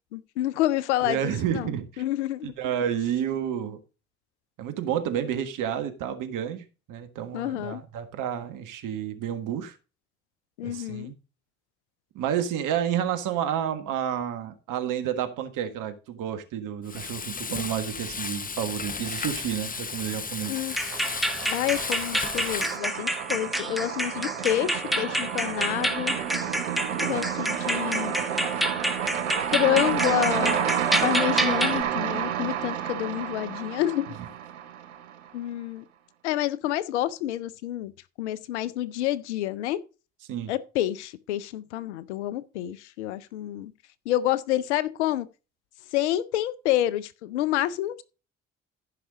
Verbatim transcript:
Nunca ouvi falar E aí, disso, não. e aí o... é muito bom também, bem recheado e tal, bem grande, né? Então dá, Aham. dá para encher bem um bucho, Uhum. assim. Mas assim, é, em relação à a, a, lenda da panqueca lá, que tu gosta e do, do cachorro quente, tu come mais do que assim de, de favorito, e de sushi, né? Que é comida japonesa. Hum. Ah, eu como, deixa eu ver, bastante coisa. Eu gosto muito de peixe, peixe empanado. Gosto de frango, a parmegiana também. Não como tanto que eu dou uma enjoadinha. Hum, é, mas o que eu mais gosto mesmo, assim, de comer assim, mais no dia a dia, né? É Sim. peixe, peixe empanado. Eu amo peixe. Eu acho um... E eu gosto dele, sabe como? Sem tempero, tipo, no máximo